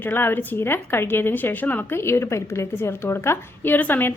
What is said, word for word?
ുള്ള ആ ഒരു ചീര കഴുകിയതിന് ശേഷം നമുക്ക് ഈ ഒരു പരിപ്പിലേക്ക് ചേർത്ത് കൊടുക്കാം. ഈ ഒരു സമയത്ത്